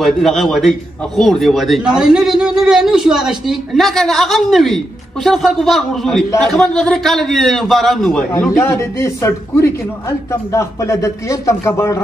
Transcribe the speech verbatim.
دغه ودی خور دی ودی نه نه نه نه نه شو اغشتي نه کنه اغم نوي وشرف خلکو بار ورزوري کمن نظر کال دی باران نو وای الله دې سټکوري کینو التم دا خپل عادت کې التم کباړ